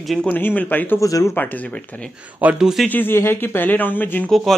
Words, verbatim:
जिनको नहीं मिल पाई तो वो जरूर पार्टिसिपेट करें। और दूसरी चीज ये है कि पहले राउंड में जिनको कॉल